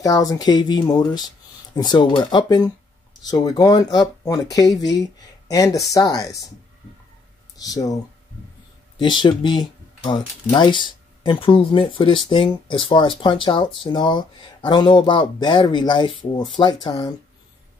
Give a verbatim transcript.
thousand K V motors. And so we're upping, so we're going up on a K V and the size. So this should be a nice improvement for this thing as far as punch outs and all. I don't know about battery life or flight time,